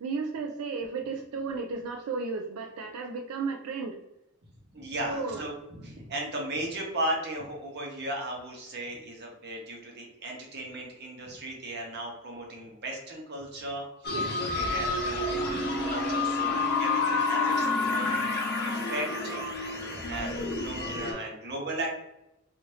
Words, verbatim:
We used to say if it is stone, it is not so used, but that has become a trend. Yeah. So, So, and the major part uh, o- over here, I would say, is uh, uh, due to the entertainment industry. They are now promoting Western culture yes, uh, rather than the Indian culture. So everything has its own effect, and glo- uh, global